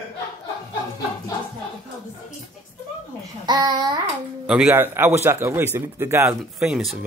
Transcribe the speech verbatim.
Uh, oh, we got. I wish I could erase it. The guy's famous already.